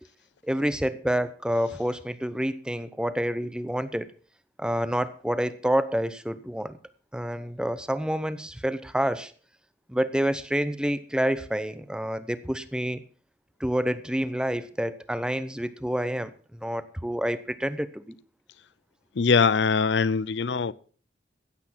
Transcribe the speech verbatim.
Every setback uh, forced me to rethink what I really wanted, uh, not what I thought I should want. And uh, some moments felt harsh, but they were strangely clarifying. Uh, they pushed me toward a dream life that aligns with who I am, not who I pretended to be. Yeah, uh, and you know,